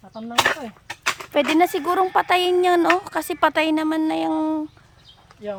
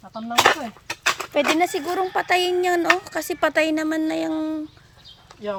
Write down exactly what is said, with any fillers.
Natamnang ito eh. Pwede na sigurong patayin yan, oh. Kasi patay naman na yung... Yung